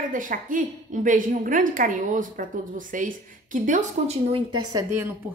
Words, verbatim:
Quero deixar aqui um beijinho grande e carinhoso para todos vocês. Que Deus continue intercedendo por